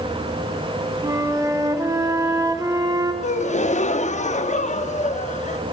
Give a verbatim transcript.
(no speech)